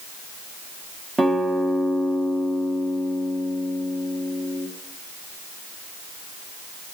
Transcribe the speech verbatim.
(no speech)